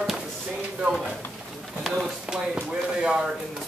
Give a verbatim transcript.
the same building, and they'll explain where they are in this